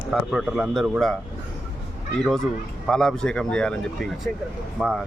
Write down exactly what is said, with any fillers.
కార్పొరేటర్లు అందరూ కూడా ఈరోజు పాలాభిషేకం చేయాలని చెప్పి మా